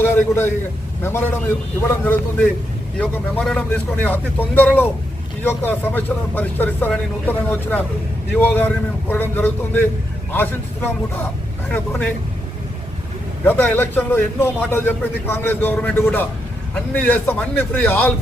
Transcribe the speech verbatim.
గారికి కూడా ఈ మెమోరాండం ఇవ్వడం జరుగుతుంది. ఈ యొక్క మెమోరాండం తీసుకొని అతి తొందరలో ఈ యొక్క సమస్యలను పరిష్కరిస్తారని నూతనంగా వచ్చిన ఈఓ గారిని మేము కోరడం జరుగుతుంది. ఆశిస్తున్నాం కూడా ఆయనతోని. గత ఎలక్షన్లో ఎన్నో మాటలు చెప్పింది కాంగ్రెస్ గవర్నమెంట్ కూడా, అన్ని చేస్తాం, అన్ని ఫ్రీ, ఆల్